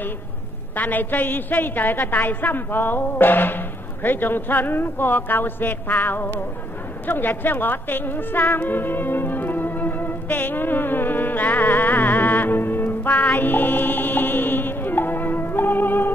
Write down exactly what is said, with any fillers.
但係最衰就係個大新抱，佢仲蠢過嚿石頭，終日將我頂心頂啊肺。